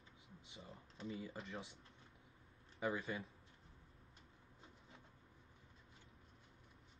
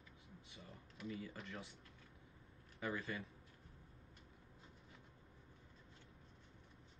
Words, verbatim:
So let me adjust everything.